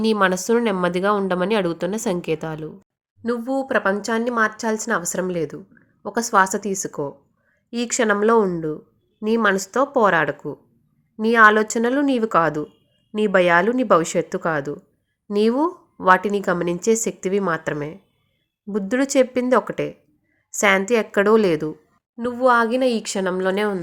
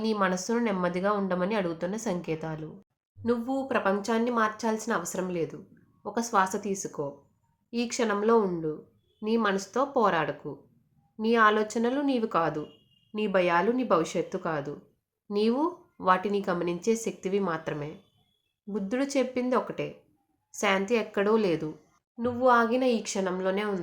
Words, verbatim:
నీ మనస్సును నెమ్మదిగా ఉండమని అడుగుతున్న సంకేతాలు. నువ్వు ప్రపంచాన్ని మార్చాల్సిన అవసరం లేదు. ఒక శ్వాస తీసుకో. ఈ క్షణంలో ఉండు. నీ మనసుతో పోరాడకు. నీ ఆలోచనలు నీవు కాదు. నీ భయాలు నీ భవిష్యత్తు కాదు. నీవు వాటిని గమనించే శక్తివి మాత్రమే. బుద్ధుడు చెప్పింది ఒకటే, శాంతి ఎక్కడో లేదు, నువ్వు ఆగిన ఈ క్షణంలోనే ఉంది.